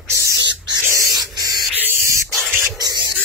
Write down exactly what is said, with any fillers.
(no speech)